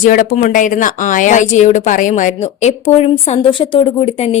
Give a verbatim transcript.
ജയോടൊപ്പം ഉണ്ടായിരുന്ന ആയ ജയോട് പറയുമായിരുന്നു, എപ്പോഴും സന്തോഷത്തോടു കൂടി തന്നെ